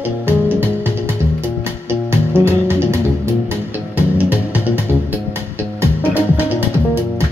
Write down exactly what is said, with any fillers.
(no speech)